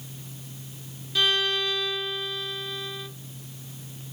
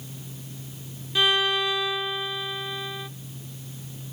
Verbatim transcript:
(no speech)